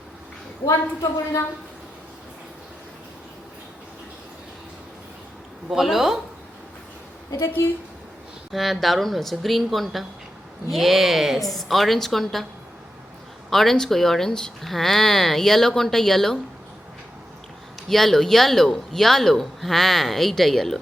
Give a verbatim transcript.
One টুটা বলে নাও। বলো এটা কি? হ্যাঁ দারুণ হয়েছে। গ্রিন কোনটা? ইয়েস। অরেঞ্জ কোনটা? অরেঞ্জ কই? অরেঞ্জ। হ্যাঁ। ইয়েলো কোনটা? ইয়েলো। ইয়েলো ইয়েলো ইয়েলো হ্যাঁ এইটা ইয়েলো।